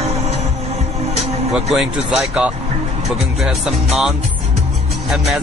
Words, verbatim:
We're going to Zyka. We're going to have some naans and